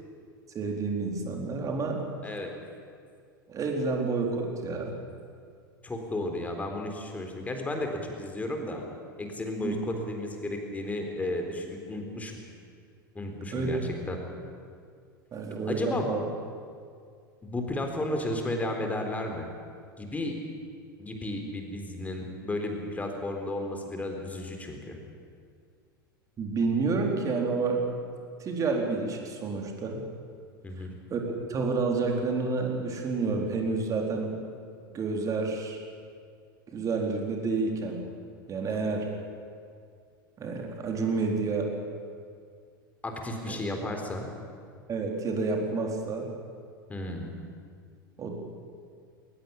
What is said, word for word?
sevdiğim insanlar ama Evet. elzem boykot ya. Çok doğru ya. Ben bunu hiç düşünmemiştim. Gerçi ben de kaçak izliyorum da Eksen'in boykot edilmesi gerektiğini e, düşün, unutmuşum. Unutmuşum Öyle. gerçekten. Yani o yüzden Acaba bu platformla çalışmaya devam ederler mi? Gibi gibi bir dizinin böyle bir platformda olması biraz üzücü çünkü. bilmiyorum ki yani o ticari bir ilişki sonuçta. Hı hı. Öyle bir tavır alacaklarını düşünmüyorum. Henüz zaten gözler üzerlerinde değilken. Yani eğer e, Acun Medya Aktif bir şey yaparsa. evet ya da yapmazsa Hmm. o